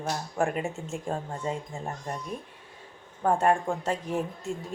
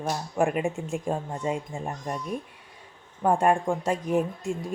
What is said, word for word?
ಹೊರಗಡೆ ತಿನ್ನಲಿಕ್ಕೆ ಒಂದು ಮಜಾ ಇದ್ನಲ್ಲ, ಹಂಗಾಗಿ ಮಾತಾಡ್ಕೊತ ಹೆಂಗೆ ತಿಂದ್ವಿ